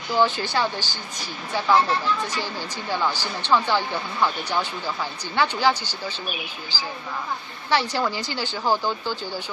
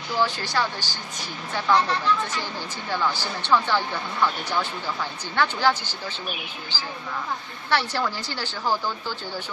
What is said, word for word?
多学校的事情，在帮我们这些年轻的老师们创造一个很好的教书的环境。那主要其实都是为了学生嘛。那以前我年轻的时候都都觉得说。